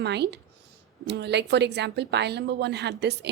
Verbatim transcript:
mind. Uh, like for example, pile number one had this